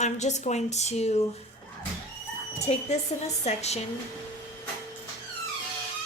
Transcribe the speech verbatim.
I'm just going to take this in a section